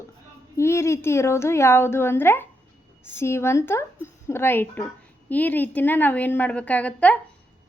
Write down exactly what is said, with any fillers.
ಈ ರೀತಿ ಇರೋದು ಯಾವುದು ಅಂದರೆ ಸೀವಂತ್ ರೈಟು. ಈ ರೀತಿನ ನಾವೇನು ಮಾಡಬೇಕಾಗತ್ತೆ,